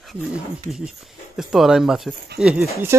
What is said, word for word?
यस्तो हरामी भएको छ ए